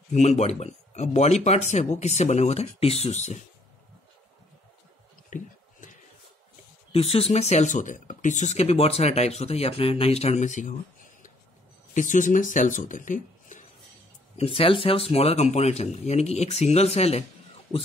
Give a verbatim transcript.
Human body बने। अब body parts है वो किससे बने हुए थे? टिश्यूज से, ठीक है। टिश्यूज में सेल्स होते हैं। अब टिश्यूज के भी बहुत सारे टाइप्स होते हैं, ये आपने नाइन्थ स्टैंडर्ड में सीखा हुआ। टिश्यूज में सेल्स होते हैं, ठीक है। सेल्स हैव स्मॉलर कंपोनेंट्स, यानी कि एक सिंगल सेल है